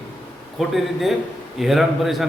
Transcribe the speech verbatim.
ખોટી રીતે હેરાન પરેશાન